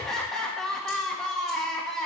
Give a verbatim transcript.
(no speech)